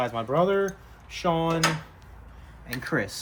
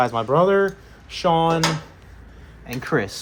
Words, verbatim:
My brother, Sean, and Chris.